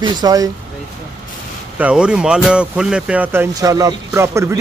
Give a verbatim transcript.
piece आए तो और माल खोलने पे आता इंशाल्लाह प्रॉपर